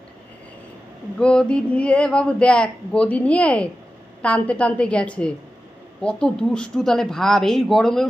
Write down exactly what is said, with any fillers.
গদি নিয়ে বাবু দেখ, গদি নিয়ে টানতে টানতে গেছে। কত দুষ্টু তাহলে ভাব, এই গরমেও